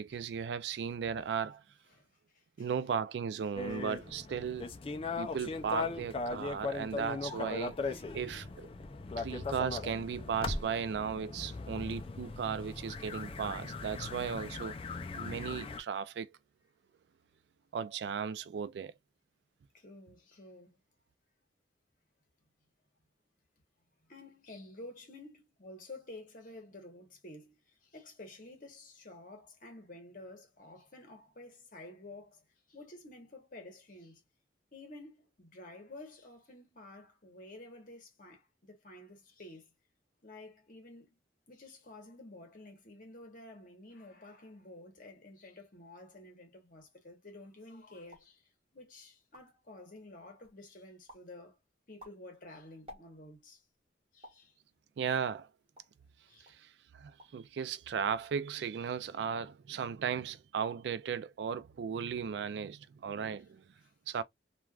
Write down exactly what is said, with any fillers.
because you have seen there are no parking zone, Eh, but still esquina people park occidental, their calle car, and that's cuarenta y uno, carrera why trece, if three Plaqueta cars Sonora. can be passed by, now it's only two car which is getting passed. That's why also many traffic or jams over there. True, true. And encroachment also takes away the road space. Like especially the shops and vendors often occupy sidewalks, which is meant for pedestrians. Even drivers often park wherever they, spi- they find the space, like even which is causing the bottlenecks. Even though there are many no parking boards in in front of malls and in front of hospitals, they don't even care, which are causing a lot of disturbance to the people who are traveling on roads. Yeah, because traffic signals are sometimes outdated or poorly managed. All right. So